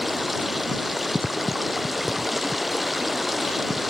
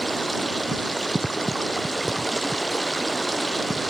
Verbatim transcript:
(no speech)